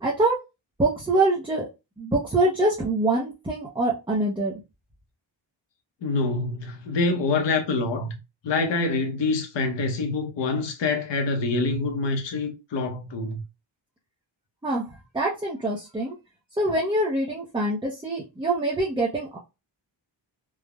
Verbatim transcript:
I thought books were ju- books were just one thing or another. No, they overlap a lot. Like I read this fantasy book once that had a really good mystery plot too. Huh, that's interesting. So when you're reading fantasy, you're maybe getting